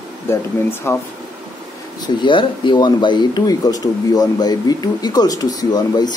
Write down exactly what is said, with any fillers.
that means half. So here A one by A two equals to B one by B two equals to C one by C